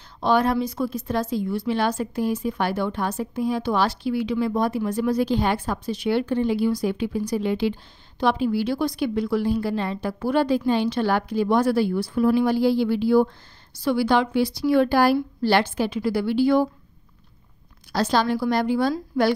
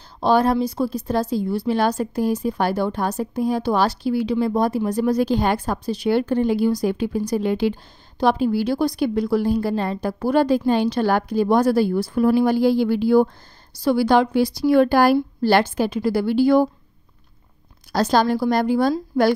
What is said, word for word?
और हम इसको किस तरह से यूज़ में ला सकते हैं, इससे फ़ायदा उठा सकते हैं। तो आज की वीडियो में बहुत ही मज़े मज़े के हैक्स आपसे शेयर करने लगी हूँ सेफ्टी पिन से रिलेटेड। तो अपनी वीडियो को स्किप बिल्कुल नहीं करना, एंड तक पूरा देखना है, इंशाल्लाह आपके लिए बहुत ज़्यादा यूज़फुल होने वाली है ये video. So without wasting your time let's get into the video. अस्सलाम वालेकुम एवरीवन, वेलकम